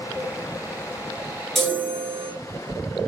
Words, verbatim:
(no speech)